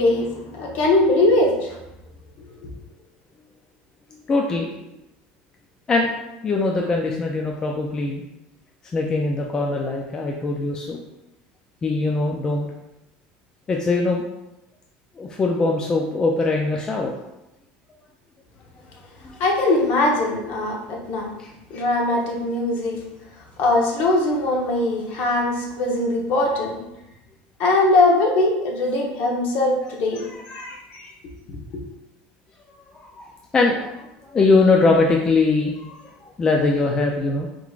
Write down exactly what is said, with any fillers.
Please, uh, can you believe it? Totally. And you know the conditioner, you know, probably sneaking in the corner like I told you so. He, you know, don't. It's a, you know, full bomb soap opera in your shower. I can imagine uh, at night dramatic music, a slow zoom on my hands squeezing the bottle, and uh, will be reading himself today. And you know, dramatically lather your hair, you know,